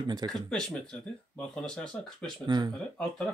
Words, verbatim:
metrekare. kırk beş metrede. Balkona sayarsan kırk beş metrekare. Alt taraf